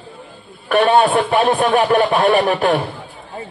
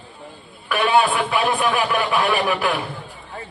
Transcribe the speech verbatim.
कडा असं पाणी संघ आपल्याला पाहायला मिळतोय.